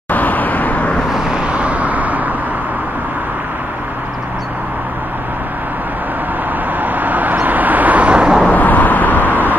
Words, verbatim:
(no speech)